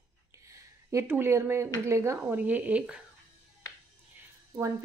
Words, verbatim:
ये two layer में निकलेगा और ये एक वन